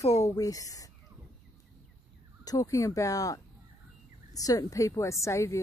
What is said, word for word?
for with talking about certain people as saviours.